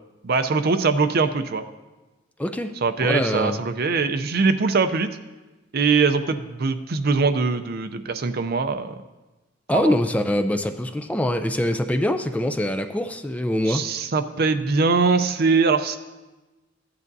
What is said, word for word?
Bah, sur l'autoroute, ça bloquait un peu, tu vois. Ok. Sur la Ouais. périph', ça, euh, ça bloquait. Et je me suis dit, les poules, ça va plus vite. Et elles ont peut-être be- plus besoin de, de, de personnes comme moi. Ah ouais, non, mais ça, bah, ça peut se comprendre, hein. Et ça, ça paye bien? C'est comment? C'est à la course et au mois? Ça paye bien, c'est... Alors,